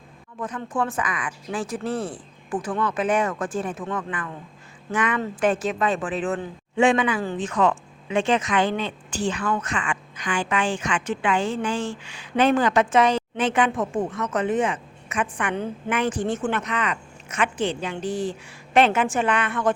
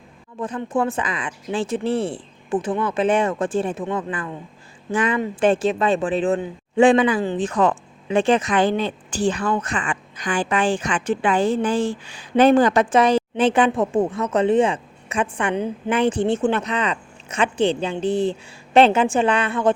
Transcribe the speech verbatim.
เราบ่ทำความสะอาดในจุดนี้ปลูกถั่วงอกไปแล้วก็จะให้ถั่วงอกเน่างามแต่เก็บไว้บ่ได้ดนเลยมานั่งวิเคราะห์และแก้ไขในที่เฮาขาดหายไปขาดจุดใดในในเมื่อปัจจัยในการเพาะปลูกเฮาก็เลือกคัดสรรในที่มีคุณภาพคัดเกรดอย่างดีแป้งกันเชื้อราเฮาก็